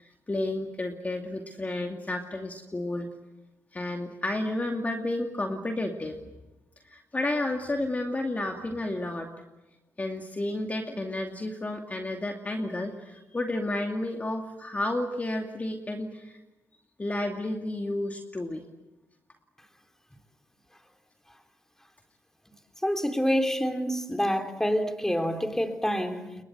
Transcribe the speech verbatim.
playing cricket with friends after school, and I remember being competitive. But I also remember laughing a lot, and seeing that energy from another angle would remind me of how carefree and lively we used to be. Some situations that felt chaotic at time